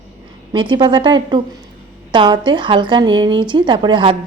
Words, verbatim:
মেথি পাতাটা একটু তাওয়াতে হালকা নেড়ে নিয়েছি, তারপরে হাত